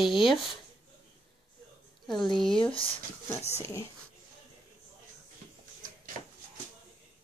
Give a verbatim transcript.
leaf. The leaves. Let's see.